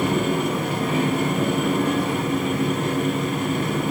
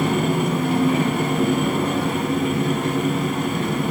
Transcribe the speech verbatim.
(no speech)